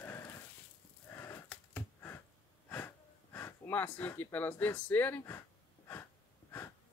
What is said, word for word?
Fumacinha aqui para elas descerem.